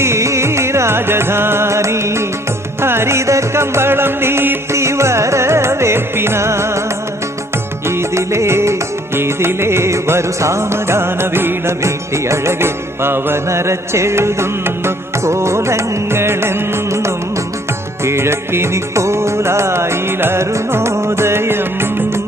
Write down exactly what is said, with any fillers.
രാജധാനി ഹരിത കമ്പളം നീട്ടി വരവേൽപ്പിനാ ഇതിലേ ഇതിലേ വരു സാമഗാന വീണ വീട്ടി അഴകെ പവനരച്ചെഴുതുന്നു കോലങ്ങളെന്നും കിഴക്കിനി കോലായിലരുണോദയം